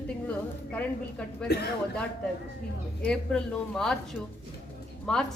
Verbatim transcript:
ತಿಂಗಳು current bill ಕಟ್ಟಬೇಕಂದ್ರೆ ಒದ್ದಾಡ್ತಾ ಇದ್ರು. April March March